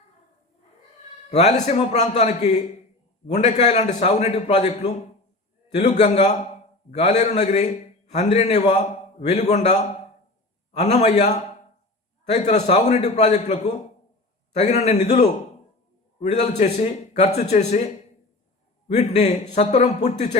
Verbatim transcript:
రాయలసీమ ప్రాంతానికి గుండెకాయ లాంటి సాగునీటి ప్రాజెక్టులు తెలుగుగంగ, గాలేరు నగిరి, హంద్రీనేవా, వెలుగొండ, అన్నమయ్య తదితర సాగునీటి ప్రాజెక్టులకు తగినన్ని నిధులు విడుదల చేసి ఖర్చు చేసి వీటిని సత్వరం పూర్తి చే